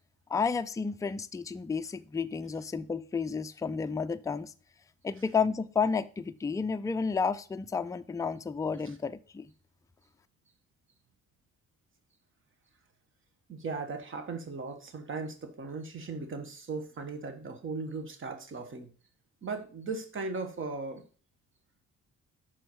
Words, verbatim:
I have seen friends teaching basic greetings or simple phrases from their mother tongues. It becomes a fun activity, and everyone laughs when someone pronounces a word incorrectly. Yeah, that happens a lot. Sometimes the pronunciation becomes so funny that the whole group starts laughing. But this kind of uh,